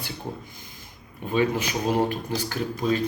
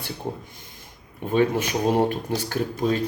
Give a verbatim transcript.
Видно, що воно тут не скрипить.